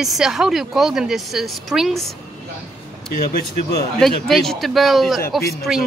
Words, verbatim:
This, uh, how do you call them? This uh, springs? Yeah, vegetable. Ve vegetable offspring.